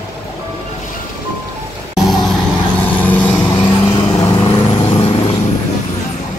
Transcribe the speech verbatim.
(no speech)